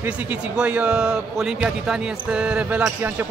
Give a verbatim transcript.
Chrissy Chițigoi, Olimpia Titanii este revelația început.